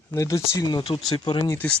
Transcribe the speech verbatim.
недоцільно тут цей параніт і